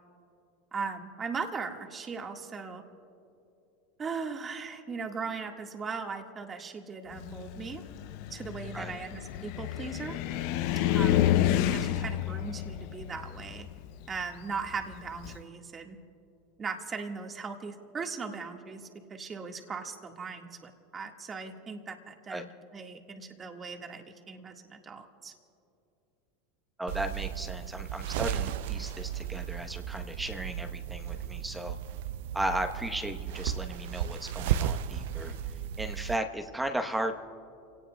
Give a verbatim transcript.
Um, my mother, she also, you know, growing up as well, I feel that she did uh, mold me to the way that I Right. am as a people pleaser. Um, you know, she kind of groomed me to be that way, um, not having boundaries and not setting those healthy personal boundaries because she always crossed the lines with that. So I think that that Right. did play into the way that I became as an adult. Oh, that makes sense. I'm I'm starting to piece this together as you're kind of sharing everything with me. So I, I appreciate you just letting me know what's going on deeper. In fact, it's kind of hard